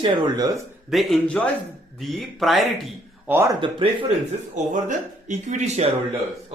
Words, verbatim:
shareholders, they enjoy the priority or the preferences over the equity shareholders.